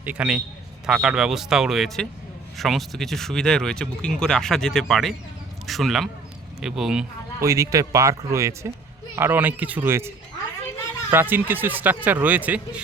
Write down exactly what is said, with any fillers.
এখানে থাকার ব্যবস্থাও রয়েছে, সমস্ত কিছু সুবিধাই রয়েছে, বুকিং করে আসা যেতে পারে শুনলাম। এবং ওই দিকটায় পার্ক রয়েছে, আরও অনেক কিছু রয়েছে, প্রাচীন কিছু স্ট্রাকচার রয়েছে।